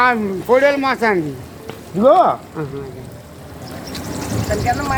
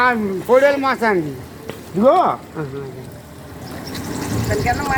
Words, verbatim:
కొడేలు మాస అండి ఇదిగో